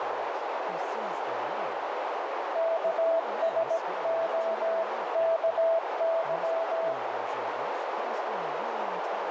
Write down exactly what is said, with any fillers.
Right. Who seized the role. The full name's got a legendary artifact in it. The most popular version of which comes from William Tell